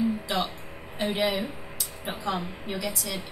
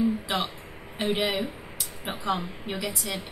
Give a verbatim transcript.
dot odo dot com. You'll get it